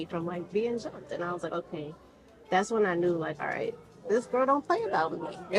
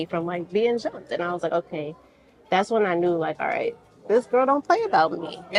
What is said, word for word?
from like being jumped. And I was like, okay, that's when I knew like, all right, this girl don't play about me.